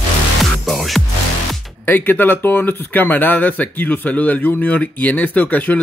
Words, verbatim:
Hey, ¿qué tal a todos nuestros camaradas? Aquí los saluda el Junior y en esta ocasión